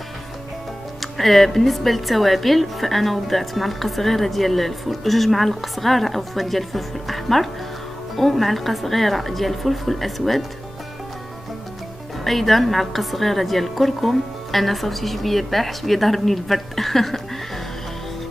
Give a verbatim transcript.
بالنسبه للتوابل فانا وضعت معلقه صغيره ديال الفول جوج معالق صغار عفوا ديال الفلفل الاحمر ومعلقه صغيره ديال الفلفل الاسود، ايضا معلقه صغيره ديال الكركم. انا صوتي شويه باح شويه ضربني البرد